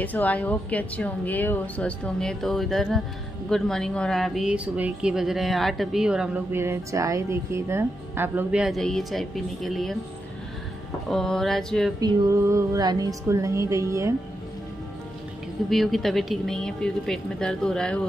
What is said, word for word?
So I hope कि अच्छे होंगे और स्वस्थ होंगे। तो इधर गुड मॉर्निंग हो रहा है, अभी सुबह के बज रहे हैं आठ अभी और हम लोग पी रहे हैं चाय। देखिए इधर आप लोग भी आ जाइए चाय पीने के लिए। और आज पीहू रानी स्कूल नहीं गई है क्योंकि पीहू की तबीयत ठीक नहीं है, पीहू के पेट में दर्द हो रहा है।